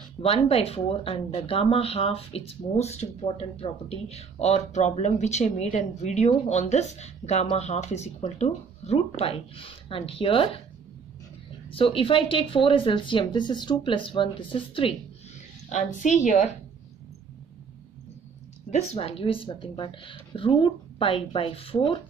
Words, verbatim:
one by four, and the gamma half, its most important property or problem which I made a video on this, gamma half is equal to root pi. And here, so if I take four as L C M, this is two plus one, this is three. And see here, this value is nothing but root pi by four